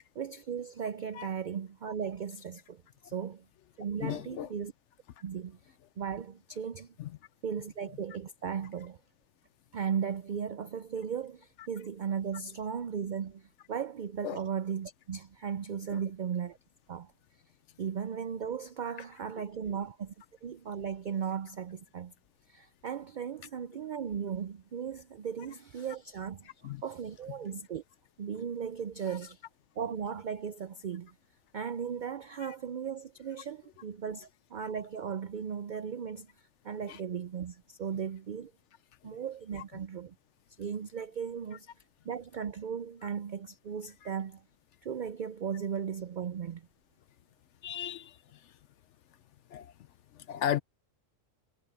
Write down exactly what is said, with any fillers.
which feels like a tiring or like a stressful. So familiarity feels easy, while change feels like a extra effort. And that fear of a failure is the another strong reason why people avoid the change and choosing the familiarity path, even when those paths are like a not necessary or like a not satisfied. And trying something new means there is be a chance of making a mistake, being like a judged or not like a succeed. And in that uh, familiar situation, people are like a already know their limits and like a weakness, so they feel more in a control. Change like a removes that control and expose them to like a possible disappointment. At